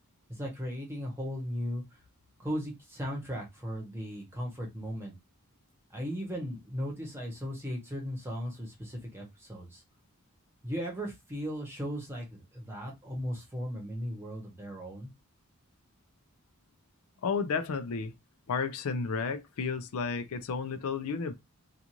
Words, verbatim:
It's like creating a whole new cozy soundtrack for the comfort moment. I even notice I associate certain songs with specific episodes. Do you ever feel shows like that almost form a mini world of their own? Oh, definitely. Parks and Rec feels like its own little uni-